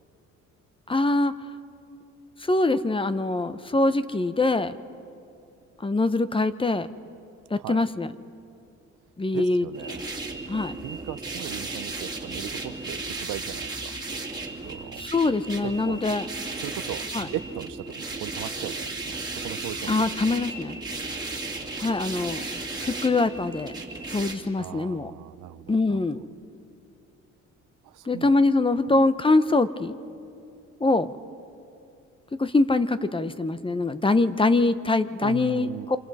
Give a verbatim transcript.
ああ、そうですね、あの、掃除機で、あの、ノズル変えてやってはい。ますね。ですよね。ビーはい。メーカーすごい優先してやっぱ塗り込んで結構大事じゃないですか。その、そうですね、なのではそれこそベッい。ドの下とかにほこり溜まっちゃうじゃないですか。そこの掃除はどうああ、たまりますね。はい、あの、クックルワイパーで掃除してますね、もああ、なるほう。ど。うん。あ、そで、たまにその布団乾燥機を結構頻繁にかけたりしてますね。なんかダニダニたいうーダニん。こ